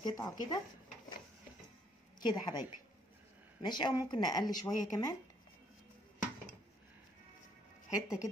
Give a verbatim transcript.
قطعه كده كده حبايبي ماشي، او ممكن نقل شويه كمان حته كده